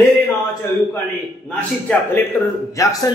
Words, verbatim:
नावाच्या युवकाने नाशिकच्या collector Jackson